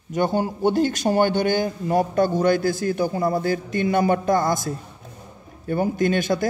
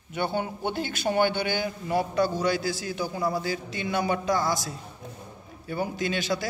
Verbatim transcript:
যখন অধিক সময় ধরে নবটা ঘুরাইতেছি তখন আমাদের তিন নাম্বারটা আসে এবং তিনের সাথে